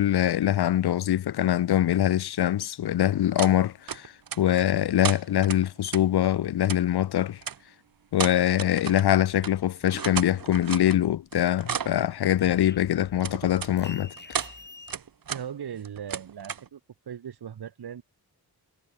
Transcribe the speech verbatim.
إله عنده وظيفة، كان عندهم إله للشمس وإله للقمر وإله إله للخصوبة وإله للمطر، وإله على شكل خفاش كان بيحكم الليل وبتاع، فحاجات غريبة كده في معتقداتهم عامة. يا راجل ال- اللي على شكل الخفاش ده شبه باتمان.